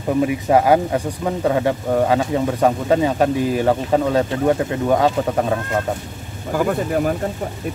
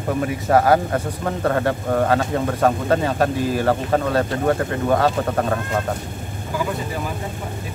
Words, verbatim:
Pemeriksaan asesmen terhadap uh, anak yang bersangkutan yang akan dilakukan oleh P dua T P dua A Kota Tangerang Selatan. Apa saja diamankan, Pak?